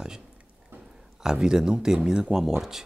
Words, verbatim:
A vida não termina com a morte.